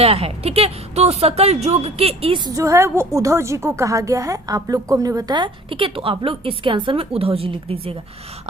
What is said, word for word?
है। ठीक है, तो सकल युग के ईश जो है वो उद्धव जी को कहा गया है, आप लोग को हमने बताया। ठीक है, तो आप लोग इसके आंसर में उद्धव जी लिख दीजिएगा।